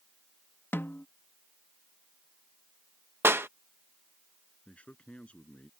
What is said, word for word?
They shook hands with me.